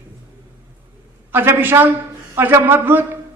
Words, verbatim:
अझ विशाल, अझ मजबुत